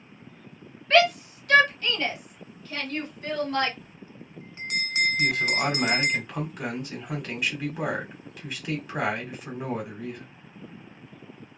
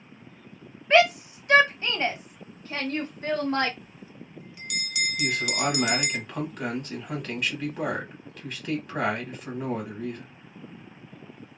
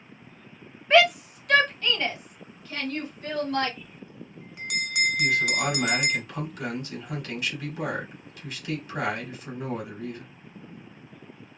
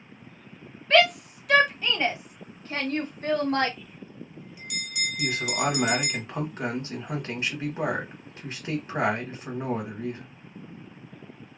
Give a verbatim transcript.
Mister Penis, can you fill my... Use of automatic and pump guns in hunting should be barred, to state pride if for no other reason.